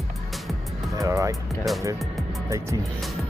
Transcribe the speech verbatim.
Alright, yeah. Down there, eighteen.